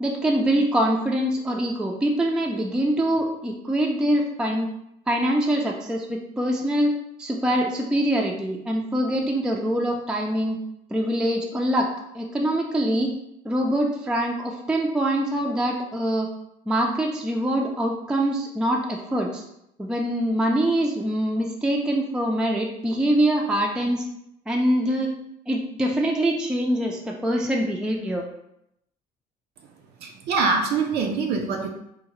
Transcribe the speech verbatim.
that can build confidence or ego. People may begin to equate their fin- financial success with personal super- superiority and forgetting the role of timing, privilege, or luck. Economically, Robert Frank often points out that uh, markets reward outcomes, not efforts. When money is mm, mistaken for merit, behavior hardens and uh, it definitely changes the person behavior. Yeah, absolutely agree with what you